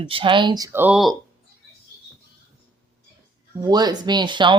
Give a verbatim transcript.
change up what's being shown